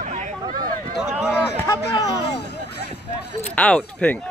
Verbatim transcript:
Out, Pink.